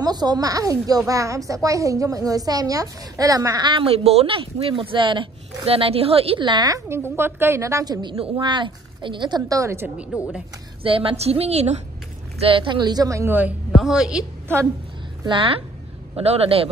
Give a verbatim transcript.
Một số mã hình kiểu vàng em sẽ quay hình cho mọi người xem nhé. Đây là mã A mười bốn này, nguyên một dề này. Dề này thì hơi ít lá nhưng cũng có cây nó đang chuẩn bị nụ hoa này. Đây những cái thân tơ để chuẩn bị nụ này. Dề bán chín mươi nghìn thôi. Dề thanh lý cho mọi người, nó hơi ít thân lá. Còn đâu là để